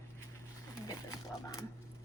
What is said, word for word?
Get this glove on.